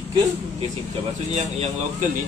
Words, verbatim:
ke, ke simptom. Maksudnya yang yang lokal ni